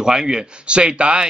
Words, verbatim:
还原，所以答案。